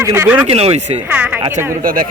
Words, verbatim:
কিন্তু গরু কিনা হয়েছে। আচ্ছা গরুটা দেখ